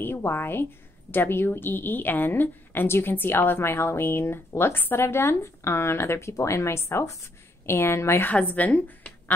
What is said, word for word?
Y W E E N, and you can see all of my Halloween looks that I've done on other people and myself and my husband.